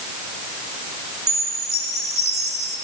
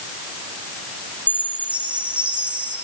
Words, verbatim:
(no speech)